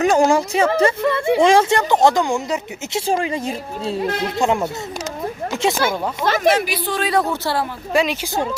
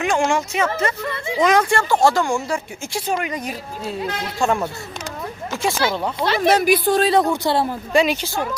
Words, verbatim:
on altı yaptı. on altı yaptı, adam on dört diyor. İki soruyla e, kurtaramadık. İki sorular. Oğlum ben bir soruyla kurtaramadım. Ben iki soru.